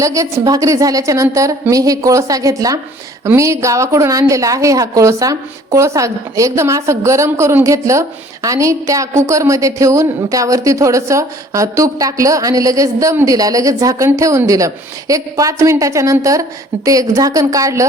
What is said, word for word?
लगेच भाकरी झाल्याच्या नंतर मी हे कोळसा घेतला. मी गावाकडून आणलेला आहे हा कोळसा. कोळसा एकदम असं गरम करून घेतलं आणि त्या कुकर मध्ये ठेवून त्यावरती थोडंसं तूप टाकलं आणि लगेच दम दिला. लगेच झाकण ठेवून दिलं. एक पाच मिनिटाच्या नंतर ते झाकण काढलं